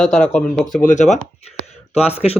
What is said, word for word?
তারা কমেন্ট বক্সে বলে যাবা। তো আজকে